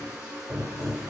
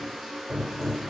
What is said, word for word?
(no speech)